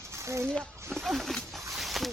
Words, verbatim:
อะไรเนี่ย